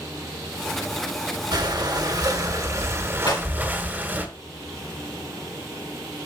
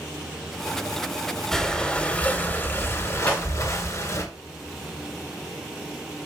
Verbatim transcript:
(no speech)